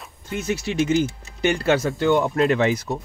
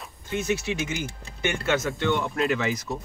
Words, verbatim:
Three sixty degree tilt कर सकते हो अपने डिवाइस को।